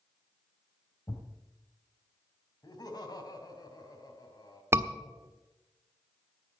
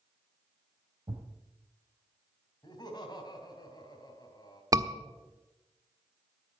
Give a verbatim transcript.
(no speech)